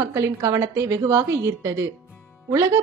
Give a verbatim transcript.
மக்களின் கவனத்தை வெகுவாக ஈர்த்தது. உலக